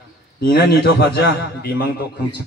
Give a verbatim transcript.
Nina ni to faja bimang to khumchi